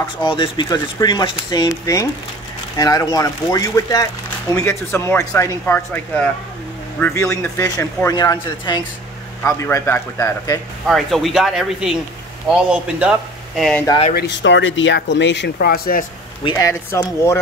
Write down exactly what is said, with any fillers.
all this because it's pretty much the same thing, and I don't want to bore you with that. When we get to some more exciting parts like uh, revealing the fish and pouring it onto the tanks, I'll be right back with that, okay? All right, so we got everything all opened up, and I already started the acclimation process. We added some water